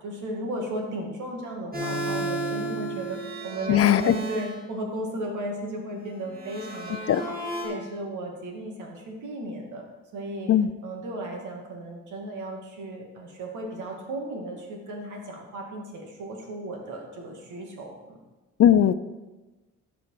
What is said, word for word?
就是如果说顶撞这样的话，哦，我真的会觉得我们两个对我和公司的关系就会变得非常的是的。不好，这也是我极力想去避免的。所以，嗯。嗯，对我来讲，可能真的要去呃学会比较聪明的去跟他讲话，并且说出我的这个需求。嗯。嗯。